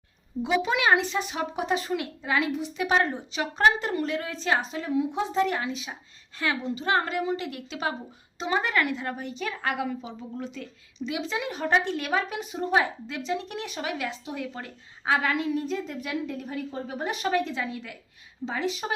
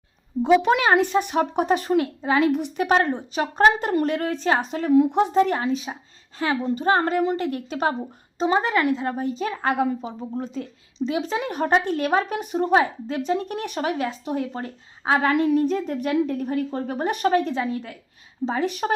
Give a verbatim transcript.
গোপনে আনিশার সব কথা শুনে রানী বুঝতে পারলো চক্রান্তের মূলে রয়েছে আসলে মুখোশধারী আনিশা। হ্যাঁ বন্ধুরা, আমরা এমনটাই দেখতে পাবো তোমাদের রানী ধারাবাহিকের আগামী পর্বগুলোতে। দেবযানীর হঠাৎই লেবার পেন শুরু হয়, দেবযানীকে নিয়ে সবাই ব্যস্ত হয়ে পড়ে, আর রানী নিজে দেবযানী ডেলিভারি করবে বলে সবাইকে জানিয়ে দেয়। বাড়ির সবাই